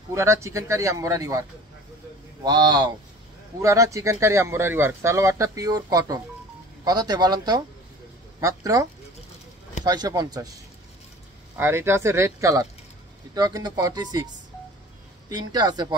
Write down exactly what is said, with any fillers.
পুরাটা chicken curry embroidery work. Wow, পুরাটা chicken curry embroidery work. সালোয়ারটা পিওর কটন। কততে বলেন তো? মাত্র ছয়শো পঞ্চাশ। আর এটা আছে রেড কালার, এটাও কিন্তু ফর্টি সিক্স। তিনটা আছে।